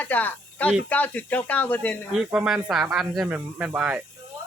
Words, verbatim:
จะ เก้าสิบเก้าจุดเก้าเก้าเปอร์เซ็นต์ อีกประมาณสามอันใช่ไหมแม่นบ่อ้าย